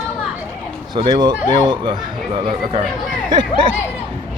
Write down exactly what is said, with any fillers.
So they will, they will, look, look, look, look at her.